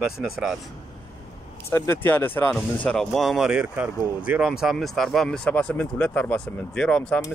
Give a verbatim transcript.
በስነ ስርዓት ጽድት ያለ ስራ ነው የምንሰራው ማማር ኤር ካርጎ zero five five four five seven eight two four eight zero five five